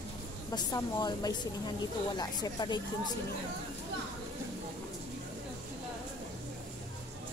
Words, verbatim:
Basta mall, may sinihan. Dito wala. Separate yung sinihan.